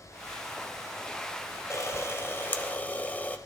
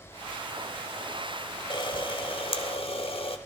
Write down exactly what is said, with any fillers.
(no speech)